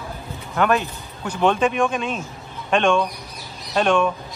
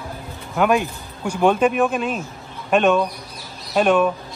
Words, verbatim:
हाँ भाई, कुछ बोलते भी हो कि नहीं? Hello hello